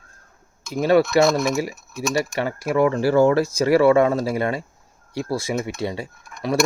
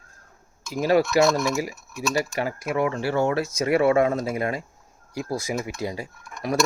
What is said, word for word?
ഇങ്ങനെ വെക്കുകയാണെന്നുണ്ടെങ്കിൽ ഇതിൻ്റെ കണക്റ്റിംഗ് റോഡുണ്ട്. ഈ റോഡ് ചെറിയ റോഡാണെന്നുണ്ടെങ്കിലാണ് ഈ പൊസിഷനിൽ ഫിറ്റ് ചെയ്യേണ്ടത്. നമ്മൾ